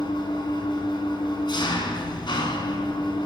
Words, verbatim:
(no speech)